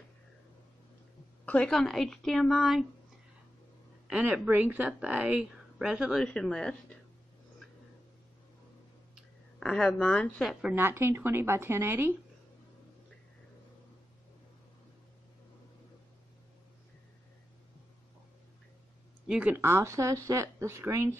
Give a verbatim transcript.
click on H D M I, and it brings up a resolution list. I have mine set for nineteen twenty by ten eighty. You can also set the screen